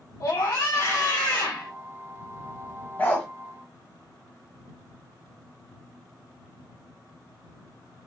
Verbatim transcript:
(no speech)